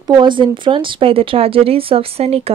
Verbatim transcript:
was influenced by the tragedies of Seneca.